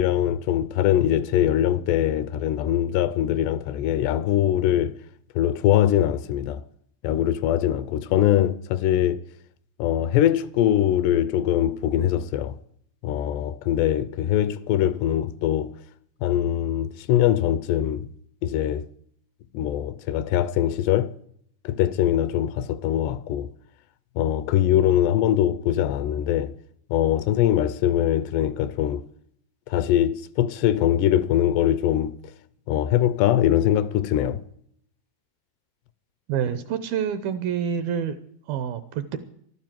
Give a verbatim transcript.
랑은 좀 다른 이제 제 연령대 다른 남자분들이랑 다르게 야구를 별로 좋아하지는 않습니다. 야구를 좋아하진 않고 저는 사실 어, 해외 축구를 조금 보긴 했었어요. 어, 근데 그 해외 축구를 보는 것도 한 십 년 전쯤 이제 뭐 제가 대학생 시절 그때쯤이나 좀 봤었던 것 같고 어, 그 이후로는 한 번도 보지 않았는데 어, 선생님 말씀을 들으니까 좀 다시 스포츠 경기를 보는 거를 좀 어, 해볼까 이런 생각도 드네요. 네, 스포츠 경기를 어, 볼 때